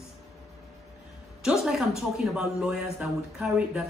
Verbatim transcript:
Just like I'm talking about lawyers that would carry, that